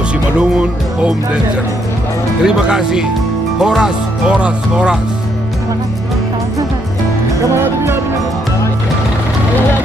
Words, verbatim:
Si Malungun Home Dancer. Terima kasih. Horas, horas, horas.